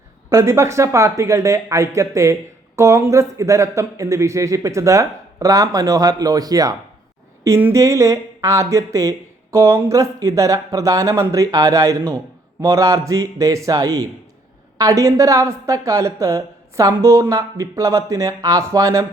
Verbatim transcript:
പ്രതിപക്ഷ പാർട്ടികളുടെ ഐക്യത്തെ കോൺഗ്രസ് ഇതരത്വം എന്ന് വിശേഷിപ്പിച്ചത് റാം മനോഹർ ലോഹ്യ. ഇന്ത്യയിലെ ആദ്യത്തെ കോൺഗ്രസ് ഇതര പ്രധാനമന്ത്രി ആരായിരുന്നു? മൊറാർജി ദേശായി. അടിയന്തരാവസ്ഥ കാലത്ത് സമ്പൂർണ്ണ വിപ്ലവത്തിന് ആഹ്വാനം